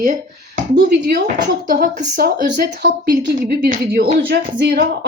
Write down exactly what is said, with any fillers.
Bu video çok daha kısa, özet, hap bilgi gibi bir video olacak. Zira